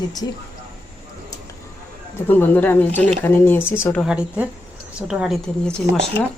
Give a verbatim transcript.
দিচ্ছি। দেখুন বন্ধুরা, আমি এর জন্য এখানে নিয়েছি ছোটো হাঁড়িতে ছোটো হাঁড়িতে নিয়েছি মশলা।